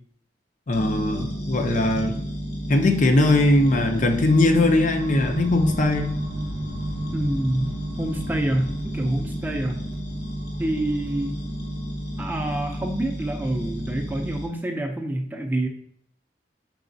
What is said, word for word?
Ờ, gọi là em thích cái nơi mà gần thiên nhiên hơn đấy anh, nên là thích homestay. Ừm, homestay à, cái kiểu homestay à, thì à, không biết là ở đấy có nhiều homestay đẹp không nhỉ, tại vì